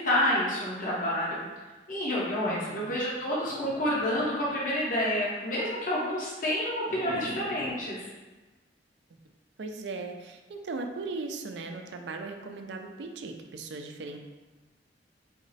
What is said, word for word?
implementar isso no trabalho. Em reuniões, eu vejo todos concordando com a primeira ideia, mesmo que alguns tenham opiniões diferentes. Pois é. Então é por isso, né? No trabalho é recomendável pedir que pessoas diferentes